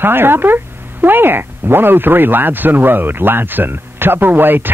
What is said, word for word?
Tire. Tupper? Where? one oh three Ladson Road, Ladson. Tupperware